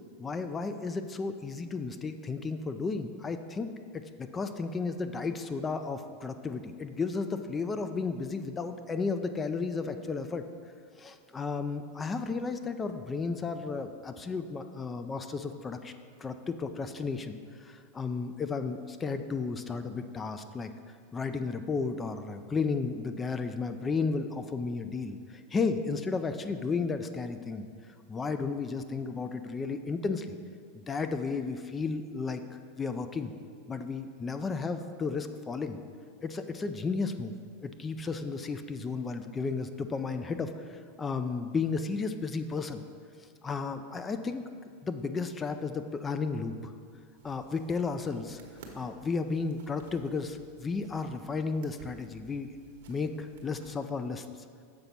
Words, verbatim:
Why why is it so easy to mistake thinking for doing? I think it's because thinking is the diet soda of productivity. It gives us the flavor of being busy without any of the calories of actual effort. um, I have realized that our brains are uh, absolute ma- uh, masters of production, productive procrastination. Um, if I'm scared to start a big task like writing a report or uh, cleaning the garage, my brain will offer me a deal. Hey, instead of actually doing that scary thing, why don't we just think about it really intensely? That way we feel like we are working, but we never have to risk falling. It's a, it's a genius move. It keeps us in the safety zone while giving us dopamine hit of um, being a serious busy person. Uh, I, I think the biggest trap is the planning loop. Uh, we tell ourselves uh, we are being productive because we are refining the strategy. We make lists of our lists,